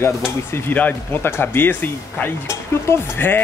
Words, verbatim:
O bagulho você virar de ponta cabeça e cair de... Eu tô velho.